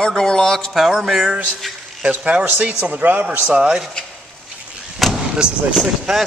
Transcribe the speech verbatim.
Power door locks, power mirrors, has power seats on the driver's side. This is a six passenger